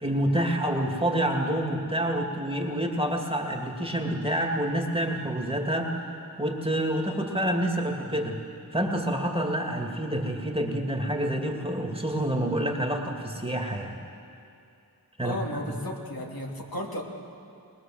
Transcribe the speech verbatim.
المتاح او الفاضي عندهم وبتاع، ويطلع بس على الابلكيشن بتاعك والناس تعمل حجوزاتها وتاخد فعلا نسبك وكده. فانت صراحه لا هيفيدك هيفيدك جدا حاجه زي دي، وخصوصا زي ما بقول لك علاقتك في السياحه يعني. اه ما بالظبط، يعني فكرت